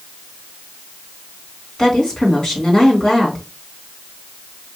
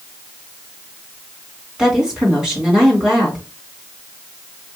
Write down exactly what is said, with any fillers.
That is promotion, and I am glad.